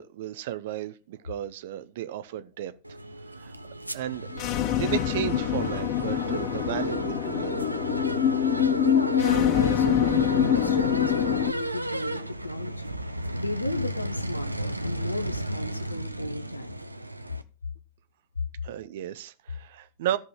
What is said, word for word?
will survive because uh, they offer depth, and they may change format, but uh, the value will remain. As people learn technology, they will become smarter and more responsible over time. Uh, yes. Now,